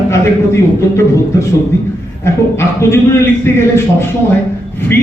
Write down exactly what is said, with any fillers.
তাদের প্রতি অত্যন্ত ভক্ত সত্যি। এখন আত্মজীবনী লিখতে গেলে সবসময়